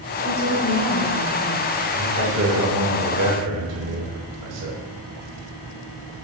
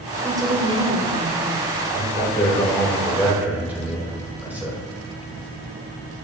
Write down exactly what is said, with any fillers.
After I got home, my dad turned to me. I said,